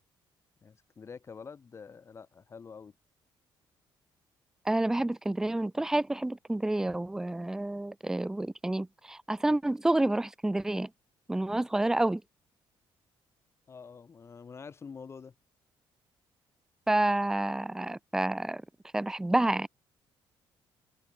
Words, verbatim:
يعني اسكندرية كبلد آه، لا حلو قوي. انا بحب اسكندريه من طول حياتي، بحب اسكندريه و... آه، و... يعني اصلا من صغري بروح اسكندريه، من وانا صغيره قوي. اه اه، ما ما انا عارف الموضوع ده. ف... ف... فبحبها يعني.